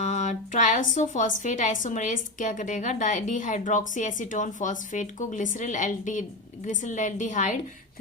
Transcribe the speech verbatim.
ट्रायोसोफॉस्फेट isomerase क्या करेगा, dehydroxy acetone phosphate को ग्लिसरल एल्डी ग्लिसरल एल्डिहाइड